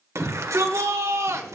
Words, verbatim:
Come on!